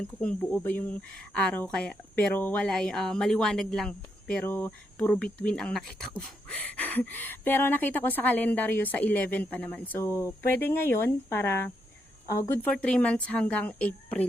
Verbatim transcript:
kung buo ba yung araw, kaya pero wala, uh, maliwanag lang, pero puro between ang nakita ko. Pero nakita ko sa kalendaryo sa eleven pa naman, so pwede ngayon para uh, good for three months hanggang April.